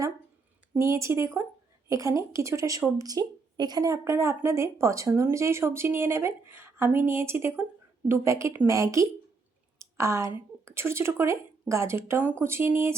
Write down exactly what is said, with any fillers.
নিয়েছি দেখুন এখানে কিছুটা সবজি, এখানে আপনারা আপনাদের পছন্দ অনুযায়ী সবজি নিয়ে নেবেন। আমি নিয়েছি দেখুন দু প্যাকেট ম্যাগি আর ছোটো ছোটো করে গাজরটাও কুচিয়ে নিয়েছি।